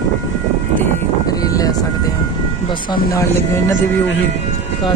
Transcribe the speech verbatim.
ਤੇ ਰੇਲ ਲੈ ਸਕਦੇ ਆ। ਬੱਸਾਂ ਵੀ ਨਾਲ ਲੱਗੀਆਂ, ਇਹਨਾਂ ਦੇ ਵੀ ਉਹੀ